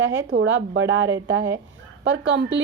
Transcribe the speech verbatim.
है, थोड़ा बड़ा रहता है पर कंप्लीट